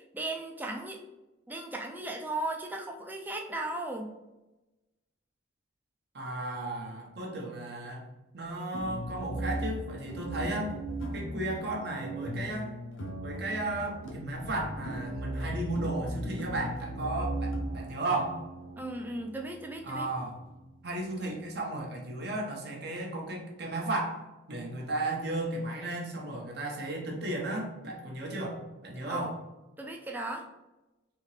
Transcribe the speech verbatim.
Đen trắng như đen trắng như vậy thôi chứ ta không có cái khác đâu. À, tôi tưởng là nó có một khác chứ. Vậy thì tôi thấy á, cái quy rờ code này với cái với cái uh, cái mã vạch mà mình hay đi mua đồ ở siêu thị các bạn, bạn có bạn bạn nhớ không? Ừ, ừ, tôi biết, tôi biết, tôi biết. Ờ, hay đi siêu thị cái xong rồi ở dưới á, nó sẽ cái có cái cái mã vạch để người ta giơ cái máy lên xong rồi người ta sẽ tính tiền á, bạn có nhớ chưa? Bạn nhớ Ờ, không? tôi biết cái đó.